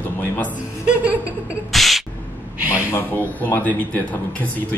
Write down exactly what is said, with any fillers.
と思います。まあ今ここまで見て多分消す人